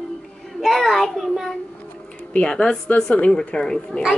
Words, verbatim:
Yeah, I like me, man. But yeah, that's that's something recurring for me. I